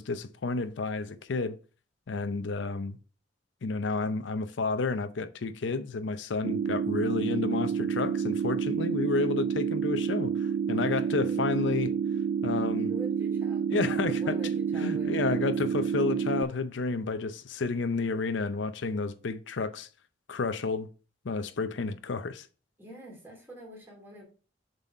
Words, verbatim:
disappointed by as a kid. And um, you know, now I'm I'm a father and I've got two kids, and my son got really into monster trucks, and fortunately we were able to take him to a show, and I got to finally um, yeah I got to, yeah I got to fulfill a childhood dream by just sitting in the arena and watching those big trucks crush old uh, spray painted cars. Yes, that's what I wish I wanted